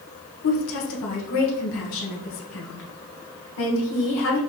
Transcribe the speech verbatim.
Booth testified great compassion at this account, and he, having